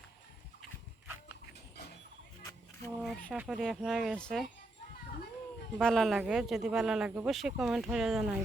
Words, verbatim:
আশা করি আপনার কাছে ভালো লাগে। যদি ভালো লাগে অবশ্যই কমেন্ট করে জানাই।